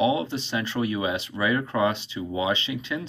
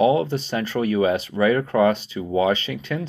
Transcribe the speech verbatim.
all of the central U S right across to Washington